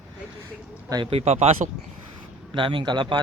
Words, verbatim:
Tayo po ipapasok. Daming kalapat.